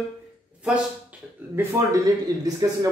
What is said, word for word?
first before delete discussing